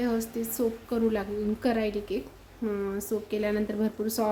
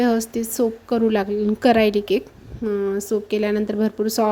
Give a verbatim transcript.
व्यवस्थित सोप करू लागले करायले केक सोप केल्यानंतर भरपूर सॉफ्ट